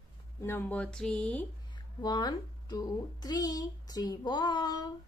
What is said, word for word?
Number three. One, two, three. Three ball.